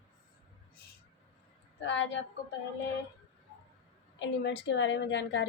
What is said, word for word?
तो आज आपको पहले एलिमेंट्स के बारे में जानकारी